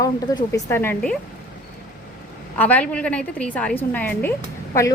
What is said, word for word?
ఉంటుందో చూపిస్తానండి. అవైలబుల్గానైతే త్రీ సారీస్ ఉన్నాయండి. పళ్ళు